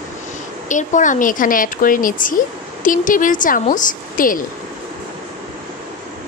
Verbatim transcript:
এরপর আমি এখানে অ্যাড করে নিচ্ছি তিন টেবিল চামচ তেল।